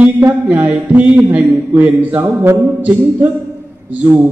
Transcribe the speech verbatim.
Các ngài thi hành quyền giáo huấn chính thức dù